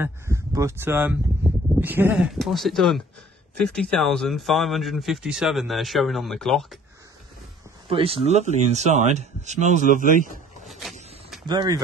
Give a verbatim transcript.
But um, yeah, what's it done? fifty thousand five hundred fifty-seven there showing on the clock. But it's lovely inside, smells lovely, very, very